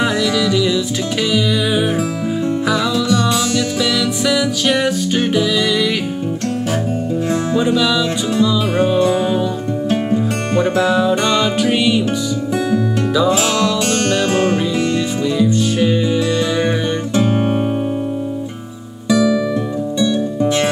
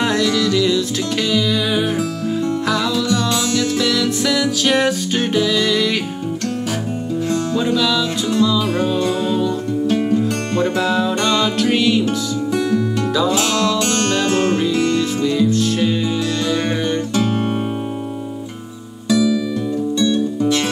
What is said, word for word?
it is to care how long it's been since yesterday. What about tomorrow? What about our dreams and all the memories we've shared?